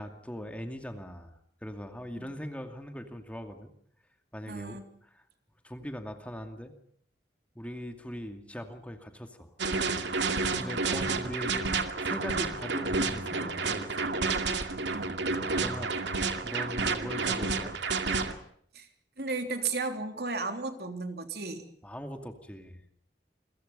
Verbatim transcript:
야, 또 애니잖아. 그래서 아, 이런 생각하는 걸 좀 좋아하거든. 만약에 우- 음, 좀비가 나타나는데 우리 둘이 지하 벙커에 갇혔어. 근데 그 우리에게 세 가지 가지고 있는 선택지가 있어. 그러면 너는 뭘 가져올래? 근데 일단 지하 벙커에 아무것도 없는 거지. 아무것도 없지.